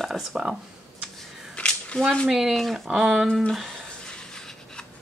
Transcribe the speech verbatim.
that as well. One meeting on